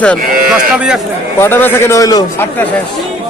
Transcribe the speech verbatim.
দশটা কটা বেচা কেনা হইলো? আটটা শেষ।